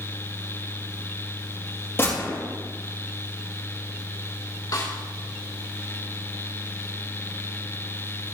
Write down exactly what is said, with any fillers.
(no speech)